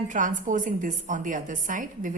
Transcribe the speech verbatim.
Transposing this on the other side, we will